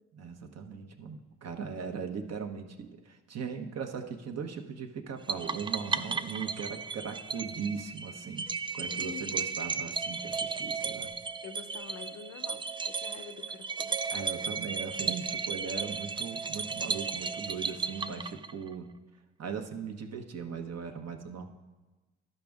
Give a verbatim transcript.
É, exatamente, mano. O cara era literalmente. Tinha engraçado que tinha dois tipos de pica-pau. Uma, um que era cracudíssimo, assim. Qual é que você gostava assim de assistir, sei lá? Eu gostava mais do normal. Eu tinha raiva do cracudo. É, eu também, assim, tipo, ele era muito, muito maluco, muito doido, assim, mas tipo. Ainda assim me divertia, mas eu era mais do normal.